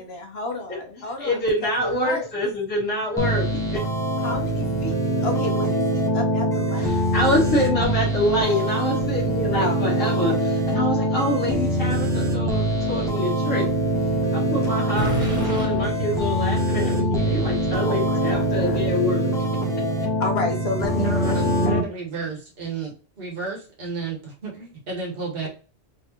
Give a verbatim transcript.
Hold on, hold on. It did not work, sis. It did not work. How many feet? Okay, when you sit up at the light. I was sitting up at the light, and I was sitting here like forever. And I was like, oh, Lady Tabitha taught me a trick. I put my high heels on, and my kids all laughing at me. They like, tell Lady Tabitha again work. All right, so let me reverse and reverse, and then and then pull back.